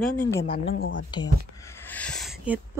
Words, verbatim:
내는 게 맞는 것 같아요. 예쁘